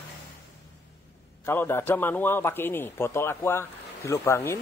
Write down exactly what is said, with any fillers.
Kalau tidak ada manual pakai ini, botol aqua dilubangin,